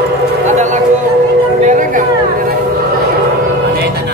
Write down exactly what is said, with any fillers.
Ada lagu bendera nggak?